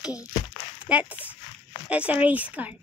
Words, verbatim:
Okay, that's that's a race car.